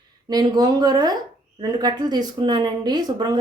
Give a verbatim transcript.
నేను గోంగూర రెండు కట్టలు తీసుకున్నానండి. శుభ్రంగా